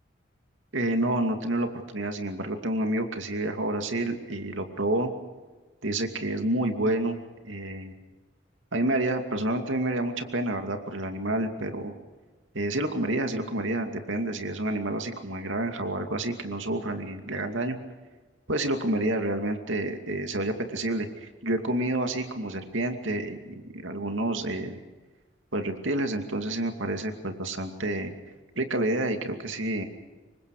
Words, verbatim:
Eh, no, no he tenido la oportunidad, sin embargo tengo un amigo que sí viajó a Brasil y lo probó, dice que es muy bueno. eh, a mí me haría, personalmente a mí me haría mucha pena, ¿verdad? Por el animal, pero eh, sí lo comería, sí lo comería, depende, si es un animal así como de granja o algo así que no sufra ni le hagan daño, pues sí lo comería, realmente eh, se oye apetecible. Yo he comido así como serpiente y algunos eh, pues reptiles, entonces sí me parece pues bastante rica la idea y creo que sí.